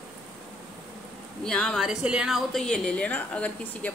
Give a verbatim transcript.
यहाँ हमारे से लेना हो तो ये ले लेना, अगर किसी के